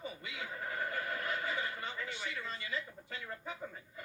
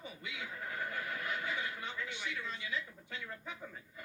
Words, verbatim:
We, you're going to come out with a seat around your neck and pretend you're a peppermint.